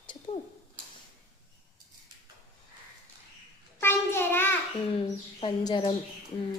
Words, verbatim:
చెప్పు. పంజరం.